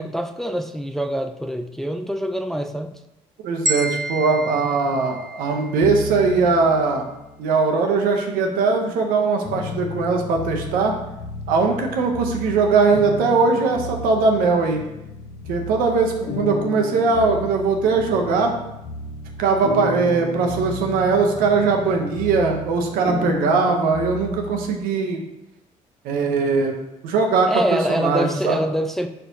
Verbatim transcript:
tá ficando assim, jogado por aí, porque eu não tô jogando mais, sabe? Pois é, tipo, a, a, a Ambessa e a, e a Aurora eu já cheguei até a jogar umas partidas com elas para testar. A única que eu não consegui jogar ainda até hoje é essa tal da Mel aí. Que toda vez, quando eu comecei a, quando eu voltei a jogar, ficava para é, selecionar ela, os caras já bania, ou os caras pegavam, eu nunca consegui é, jogar com a É, ela, ela deve personagem, ser, ela sabe? deve ser